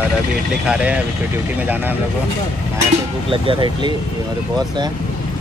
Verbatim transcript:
और अभी इडली खा रहे हैं। अभी फिर ड्यूटी में जाना है हम लोग को। आए तो भूख लग गया था इडली और बहुत सा है।